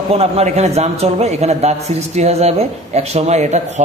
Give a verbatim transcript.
যখন আপনার এখানে জাম চলবে, এখানে দাগ সৃষ্টি হয়ে যাবে, এক সময় এটা